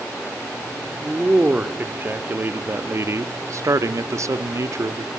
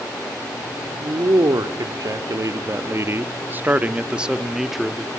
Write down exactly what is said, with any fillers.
Lord, ejaculated that lady, starting at the sudden nature of the